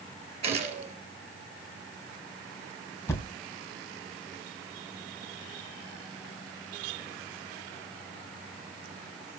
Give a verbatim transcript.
(no speech)